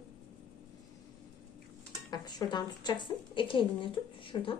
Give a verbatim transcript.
Bak şuradan tutacaksın. İki elinle tut. Şuradan.